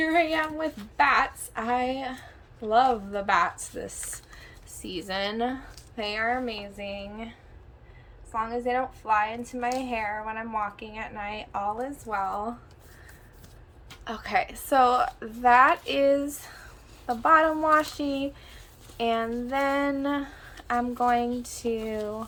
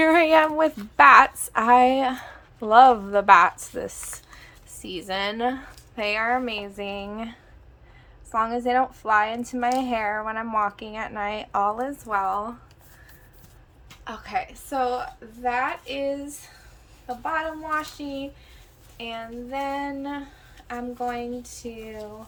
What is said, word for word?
Here I am with bats. I love the bats this season. They are amazing. As long as they don't fly into my hair when I'm walking at night, all is well. Okay, so that is the bottom washi, and then I'm going to